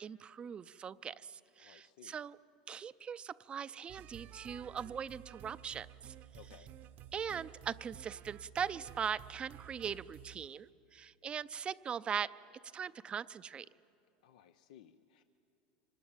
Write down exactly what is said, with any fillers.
improve focus. Oh, I see. So keep your supplies handy to avoid interruptions. Okay. And a consistent study spot can create a routine and signal that it's time to concentrate. Oh, I see.